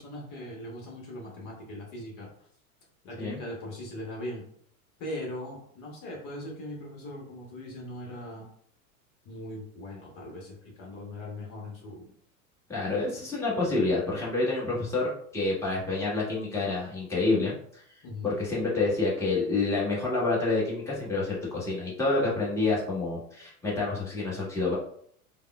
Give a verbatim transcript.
Personas que les gusta mucho la matemática y la física, la sí. química de por sí se les da bien, pero no sé, puede ser que mi profesor, como tú dices, no era muy bueno, tal vez explicando, no era el mejor en su... Claro, esa es una posibilidad. Por ejemplo, yo tenía un profesor que para enseñar la química era increíble, uh-huh. porque siempre te decía que el mejor laboratorio de química siempre va a ser tu cocina, y todo lo que aprendías como metamos oxígeno, óxido